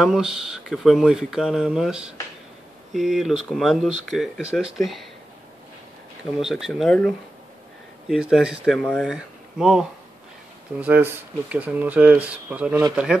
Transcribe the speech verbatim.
que fue modificada nada más, y los comandos, que es este, que vamos a accionarlo, y está el sistema de modo. Entonces lo que hacemos es pasar una tarjeta